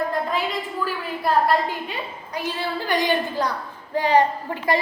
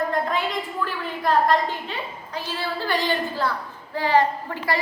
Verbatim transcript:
இந்த ட்ரைனேஜ் மூடி இப்படி கழட்டிட்டு இது வந்து வெளியே எடுத்துக்கலாம். இப்படி கழ